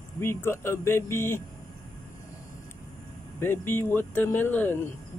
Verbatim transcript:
We got a baby baby watermelon.